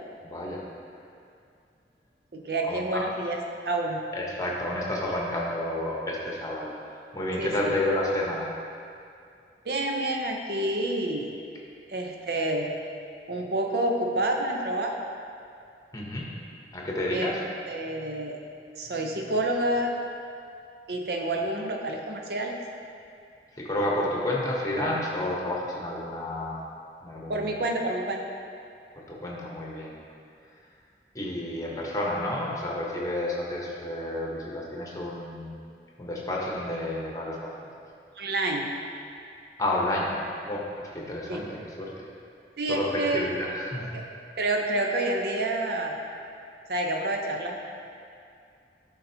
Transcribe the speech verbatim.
Vaya. Y qué qué Aún bueno que ya es aún. exacto, aún estás arrancando este sábado. Muy bien, ¿qué Sí, tal te ha sí. ido la semana? Bien, bien, aquí, este, un poco ocupada en el trabajo. Ujú. ¿A qué te dedicas? Este, soy psicóloga y tengo algunos locales comerciales. ¿Psicóloga por tu cuenta, freelance o trabajas en alguna, en Por mi algún, cuenta, por mi cuenta. por tu cuenta? Muy bien. Y en persona, ¿no? O sea, recibes, haces eh, visitas, tienes un, un despacho donde van los pacientes. Online. Ah, online. Oh, pues qué Sí. interesante, qué suerte. Sí, Todo es que flexibilidad. creo, creo que hoy en día, o sea, hay que aprovecharla.